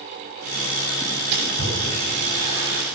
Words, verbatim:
(no speech)